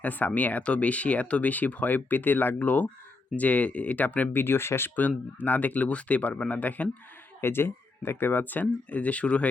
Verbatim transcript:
সামিয়া এত বেশি এত বেশি ভয় পেতে লাগলো যে এটা আপনার ভিডিও শেষ পর্যন্ত না দেখলে বুঝতেই পারবেন না। দেখেন এই যে দেখতে পাচ্ছেন এই যে শুরু হয়ে